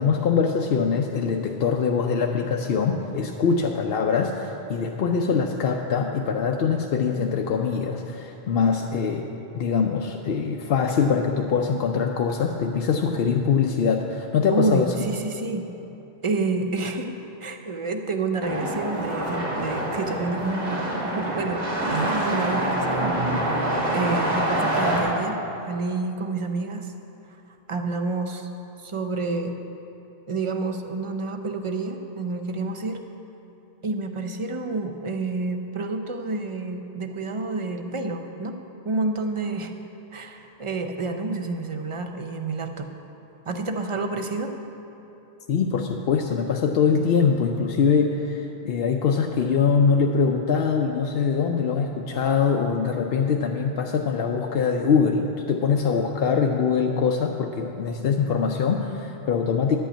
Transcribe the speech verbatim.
conversaciones, el detector de voz de la aplicación escucha palabras y después de eso las capta, y para darte una experiencia entre comillas más eh, digamos eh, fácil para que tú puedas encontrar cosas, te empieza a sugerir publicidad. ¿No te ha pasado eso? Sí, sí, sí. Eh, tengo una regresión de, de situaciones muy, bueno, eh, salí con mis amigas, hablamos sobre, digamos, una nueva peluquería en la que queríamos ir, y me aparecieron eh, productos de, de cuidado del pelo, ¿no? Un montón de, eh, de anuncios en mi celular y en mi laptop. ¿A ti te pasa algo parecido? Sí, por supuesto, me pasa todo el tiempo. Inclusive eh, hay cosas que yo no le he preguntado y no sé de dónde lo he escuchado, o de repente también pasa con la búsqueda de Google. Tú te pones a buscar en Google cosas porque necesitas información, pero automáticamente